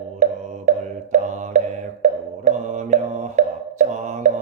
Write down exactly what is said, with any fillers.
무릎을 땅에 꿇으며 합장하라.